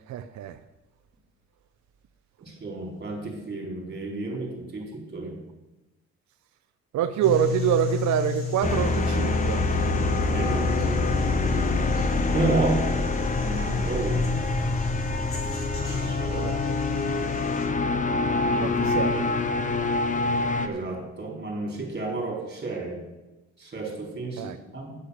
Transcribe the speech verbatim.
Ci sono quanti film, devi dirmi tutti i titoli. Rocky uno, Rocky due, Rocky tre, Rocky quattro, Rocky cinque. No. Esatto, ma non si chiama Rocky sei. Sesto film si chiama